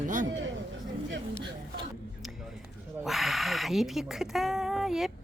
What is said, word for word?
와, 잎이 크다. 예뻐.